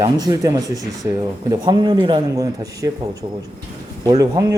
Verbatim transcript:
양수일 때만 쓸 수 있어요. 근데 확률이라는 거는 다시 씨에프하고 적어줘. 원래 확률